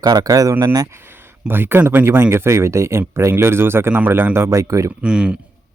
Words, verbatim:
കറക്കായതുകൊണ്ട് തന്നെ ബൈക്ക് കണ്ടപ്പോൾ എനിക്ക് ഭയങ്കര ഫേവറേറ്റ് ആയി. എപ്പോഴെങ്കിലും ഒരു ദിവസമൊക്കെ നമ്മുടെ അങ്ങനത്തെ ബൈക്ക് വരും.